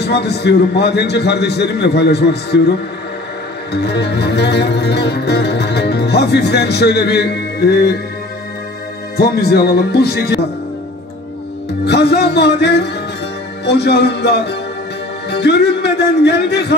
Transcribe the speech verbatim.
Paylaşmak istiyorum. Madenci kardeşlerimle paylaşmak istiyorum. Hafiften şöyle bir e, fon müziği alalım. Bu şekilde. Kaza maden ocağında görünmeden geldi.